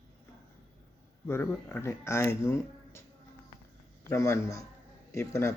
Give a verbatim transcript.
બરાબર. અને આ એનું પ્રમાણમાં એ પણ